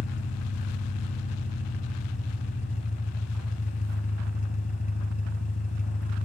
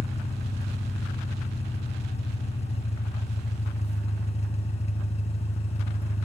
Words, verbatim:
(no speech)